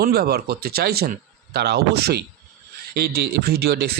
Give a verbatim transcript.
phone ব্যবহার করতে চাইছেন তারা অবশ্যই এই ভিডিও ডেসক্রিপশন